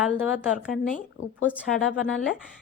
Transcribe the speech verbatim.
ডাল দেওয়ার দরকার নেই, উপর ছাড়া বানালে